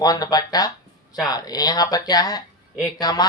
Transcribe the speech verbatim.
पौन बटा चार। यहाँ पर क्या है, ए का मान